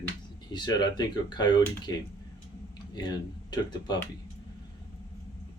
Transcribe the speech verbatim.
He said, I think a coyote came and took the puppy.